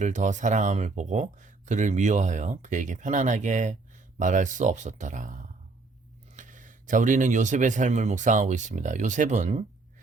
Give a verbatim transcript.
그를 더 사랑함을 보고 그를 미워하여 그에게 편안하게 말할 수 없었더라. 자, 우리는 요셉의 삶을 묵상하고 있습니다. 요셉은